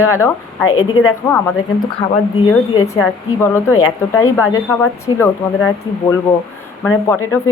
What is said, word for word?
গেল। আর এদিকে দেখো আমাদের কিন্তু খাবার দিয়েও দিয়েছে। আর কি বলো তো, এতটাই বাজে খাবার ছিল তোমাদের আর কি বলবো, মানে পটেটো